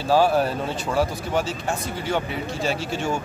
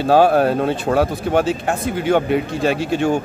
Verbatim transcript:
ना इन्होंने छोड़ा तो उसके बाद एक ऐसी वीडियो अपडेट की जाएगी कि जो